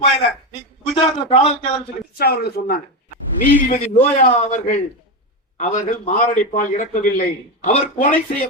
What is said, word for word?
குஜராத்ல கால வைக்காதன்னு சொல்லி அவர்கள் சொன்னாங்க. நீதிபதி லோயா அவர்கள் அவர்கள் மாரடைப்பால் இறக்கவில்லை, அவர் கொலை செய்ய